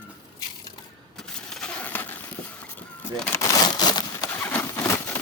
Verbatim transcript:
Ve